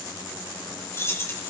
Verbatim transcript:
(no speech)